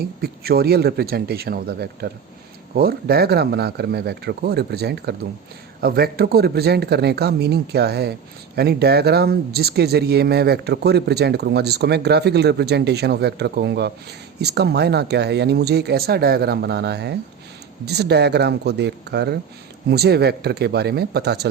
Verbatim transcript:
Pictorial representation of the vector, और diagram बनाकर मैं वेक्टर को रिप्रेजेंट कर दूं। अब वेक्टर को रिप्रेजेंट करने का मीनिंग क्या है, यानी डायग्राम जिसके ज़रिए मैं वेक्टर को रिप्रेजेंट करूंगा, जिसको मैं ग्राफिकल रिप्रेजेंटेशन ऑफ वेक्टर कहूँगा, इसका मायना क्या है। यानी मुझे एक ऐसा डायग्राम बनाना है जिस डायग्राम को देखकर मुझे वेक्टर के बारे में पता चल